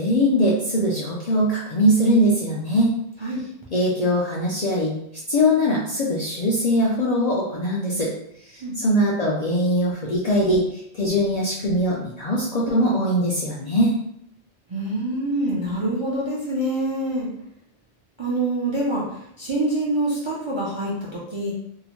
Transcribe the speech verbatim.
全員ですぐ状況を確認するんですよね。はい。影響を話し合い、必要ならすぐ修正やフォローを行うんです。その後、原因を振り返り、手順や仕組みを見直すことも多いんですよね。うーん、なるほどですね。あの、では、新人のスタッフが入った時